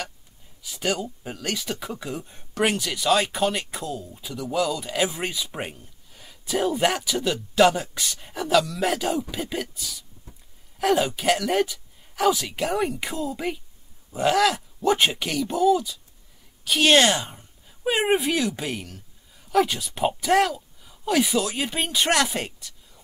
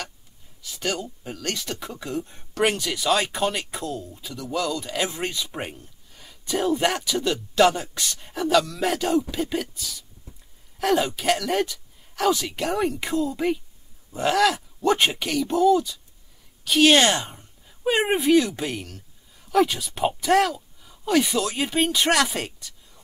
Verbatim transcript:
Still, at least the cuckoo brings its iconic call to the world every spring. Tell that to the dunnocks and the meadow pipits. Hello, Kettlehead. How's it going, Corby? Ah, what's your keyboard? Kieran, where have you been? I just popped out. I thought you'd been trafficked.